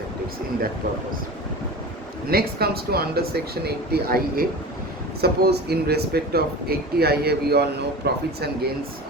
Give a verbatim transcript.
objectives in that purpose. Next comes to under section eighty I A. Suppose in respect of eighty I A, we all know profits and gains